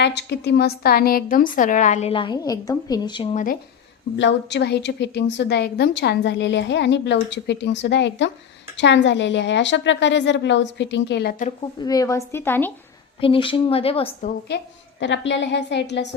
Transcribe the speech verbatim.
Match किती मस्त आणि एकदम सरळ आलेला आहे, एकदम फिनिशिंगमध्ये। ब्लाऊजची बाहीची फिटिंगसुद्धा एकदम छान झालेली आहे आणि ब्लाऊजची फिटिंगसुद्धा एकदम छान झालेली आहे। अशा प्रकारे जर ब्लाऊज फिटिंग केला तर खूप व्यवस्थित आणि फिनिशिंगमध्ये बसतो। ओके, तर आपल्याला ह्या साईडला